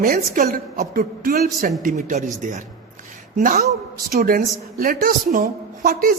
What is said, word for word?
Male skull up to twelve centimeter is there. Now students, let us know what is